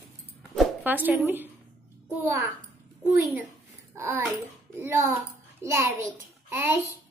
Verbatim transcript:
First tell me. Qua, queen, all, law, rabbit, ash,